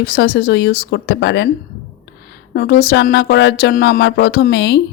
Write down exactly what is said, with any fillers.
সসেজও use করতে পারেন। Noodles রান্না করার জন্য আমার প্রথমেই